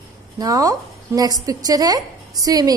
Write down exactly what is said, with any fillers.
Now next picture है swimming.